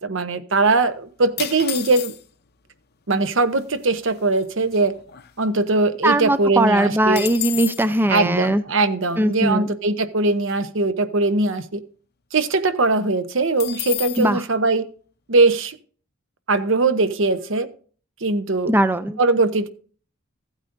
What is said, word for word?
তা মানে তারা প্রত্যেকেই নিজের মানে সর্বোচ্চ চেষ্টা করেছে যে অন্তত তার এইটা মতো করে নিয়ে করার বা আসি এই জিনিসটা হ্যাঁ। একদম, একদম হু, যে হু। অন্তত এইটা করে নিয়ে আসি, ওইটা করে নিয়ে আসি। চেষ্টাটা করা হয়েছে এবং সেটার জন্য বাহ! সবাই বেশ আগ্রহও দেখিয়েছে। কিন্তু দারুণ। পরবর্তীতে